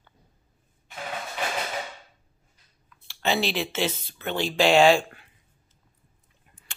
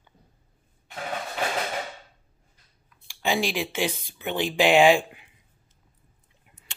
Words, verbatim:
I needed this really bad.